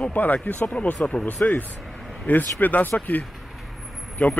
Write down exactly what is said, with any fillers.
Vou parar aqui só para mostrar para vocês esse pedaço aqui, que é um